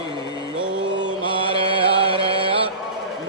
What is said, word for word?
Om Hare Hare